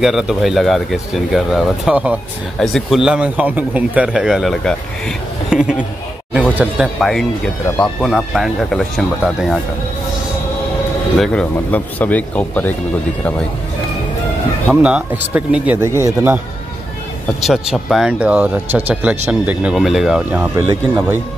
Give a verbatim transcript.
कर रहा तो भाई लगा के एक्सचेंज कर रहा, बताओ ऐसे खुला में गाँव में घूमता रहेगा लड़का। देखो चलते हैं पैंट की तरफ, आपको ना पैंट का कलेक्शन बताते हैं यहाँ का। देख रहे हो मतलब सब एक का ऊपर एक मेरे को दिख रहा भाई। हम ना एक्सपेक्ट नहीं किए थे कि इतना अच्छा अच्छा पैंट और अच्छा अच्छा कलेक्शन देखने को मिलेगा यहाँ पे, लेकिन ना भाई